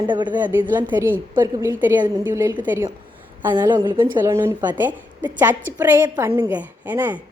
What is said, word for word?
சண்டை விடுறது அது இதெல்லாம் தெரியும். இப்போ இருக்க பிள்ளைகளுக்கு தெரியாது, முந்தி பிள்ளைகளுக்கு தெரியும். அதனால் உங்களுக்கும் சொல்லணும்னு பார்த்தேன். இந்த சர்ச் ப்ரேயர் பண்ணுங்க. ஏன்னா